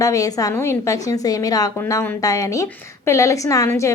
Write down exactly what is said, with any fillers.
వేసాను ఇన్ఫెక్షన్స్ ఏమీ రాకుండా ఉంటాయని. పిల్లలకి స్నానం చే